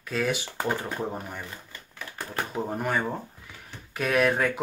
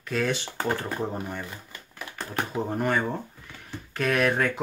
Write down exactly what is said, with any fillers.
que es otro juego nuevo. Otro juego nuevo que recoge